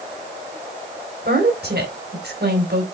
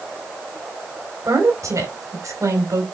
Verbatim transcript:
"Burnt it!" exclaimed both